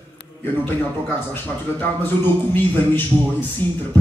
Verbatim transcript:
Eu não tenho autocarros às quatro da tarde, mas eu dou comida em Lisboa, em Sintra.